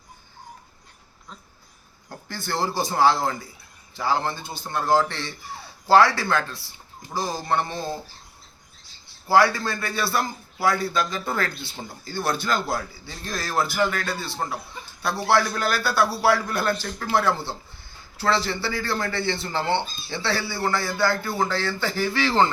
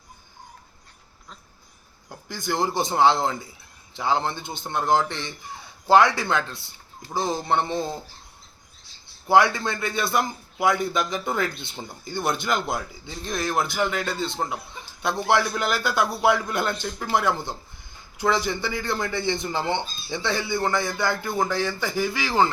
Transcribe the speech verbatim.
Puppies ఎవరి కోసం ఆగవండి, చాలామంది చూస్తున్నారు కాబట్టి క్వాలిటీ మ్యాటర్స్. ఇప్పుడు మనము క్వాలిటీ మెయింటైన్ చేస్తాం, క్వాలిటీకి తగ్గట్టు రేట్ తీసుకుంటాం. ఇది ఒరిజినల్ క్వాలిటీ, దీనికి ఒరిజినల్ రేటే తీసుకుంటాం. తక్కువ క్వాలిటీ పిల్లలు అయితే తక్కువ క్వాలిటీ పిల్లలు అని చెప్పి మరి అమ్ముతాం. చూడవచ్చు ఎంత నీట్గా మెయింటైన్ చేస్తున్నామో, ఎంత హెల్తీగా ఉన్నాయి, ఎంత యాక్టివ్గా ఉన్నాయి, ఎంత హెవీగా ఉన్నాయి.